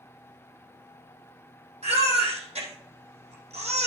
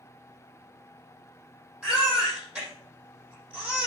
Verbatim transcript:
(no speech)